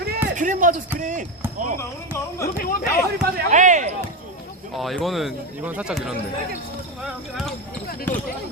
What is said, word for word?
스크린 맞아 스크린. 어. 오른가 오른가. 오른핑 오른핑. 허리 맞아. 에이. 아 이거는 이건 살짝 이런데.